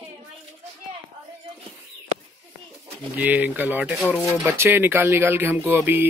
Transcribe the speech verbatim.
ये इनका लॉट है और वो बच्चे निकाल निकाल के हमको अभी